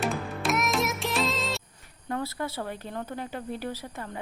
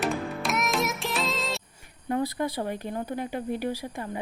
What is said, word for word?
নমস্কার সবাইকে, নতুন একটা ভিডিওর সাথে আমরা